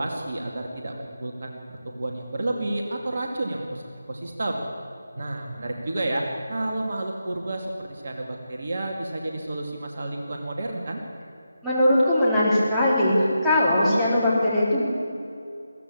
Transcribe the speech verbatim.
Masih agar tidak menimbulkan pertumbuhan yang berlebih atau racun yang merusak ekosistem. Nah, menarik juga ya, kalau makhluk purba seperti cyanobacteria bisa jadi solusi masalah lingkungan modern kan? Menurutku menarik sekali kalau cyanobacteria itu